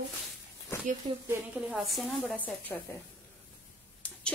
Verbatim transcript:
Gift gift देने के लिहाज से ना बड़ा सेट रहता है।